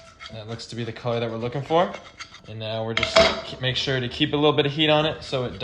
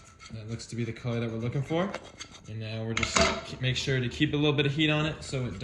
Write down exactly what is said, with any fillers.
And it looks to be the color that we're looking for. And now we're just make sure to keep a little bit of heat on it so it